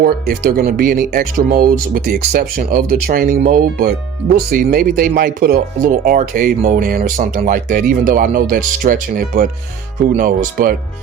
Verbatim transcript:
if there are going to be any extra modes with the exception of the training mode, but we'll see. Maybe they might put a little arcade mode in or something like that, even though I know that's stretching it, but who knows. But